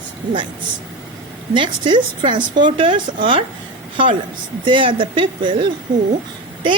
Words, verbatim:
lines. Next is transporters or haulers. They are the people who